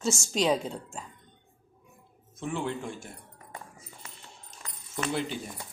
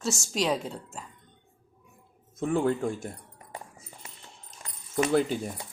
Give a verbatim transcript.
ಕ್ರಿಸ್ಪಿಯಾಗಿರುತ್ತೆ. Full white ಹೋಯ್ತೆ, full white ಇದೆ.